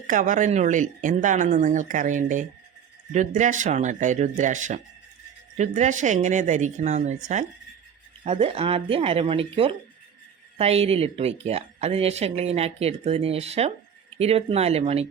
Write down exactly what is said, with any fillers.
കവറിനുള്ളിൽ എന്താണെന്ന് നിങ്ങൾക്കറിയണ്ടേ? രുദ്രാക്ഷമാണ് കേട്ടോ, രുദ്രാക്ഷം. രുദ്രാക്ഷം എങ്ങനെ ധരിക്കണമെന്ന് വെച്ചാൽ അത് ആദ്യം അരമണിക്കൂർ തൈരിലിട്ട് വയ്ക്കുക. അതിനുശേഷം ക്ലീനാക്കി എടുത്തതിന് ശേഷം ഇരുപത്തിനാല് മണിക്കൂർ